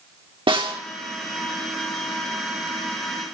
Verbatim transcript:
(no speech)